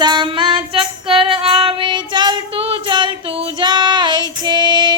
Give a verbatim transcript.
રસ્તામાં ચક્કર આવે ચાલતું ચાલતું જાય છે.